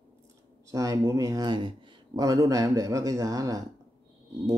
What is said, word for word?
Size bốn mươi hai này. Ba mươi đốt này em để vào cái giá là